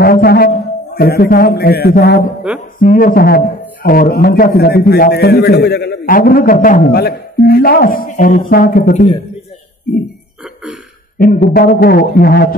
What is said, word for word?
साहब, कलेक्टर साहब, एसपी साहब, सीओ साहब और मंचा से अतिथि आप सभी से आग्रह करता हूँ उल्लास और उत्साह के प्रति इन गुब्बारों को यहाँ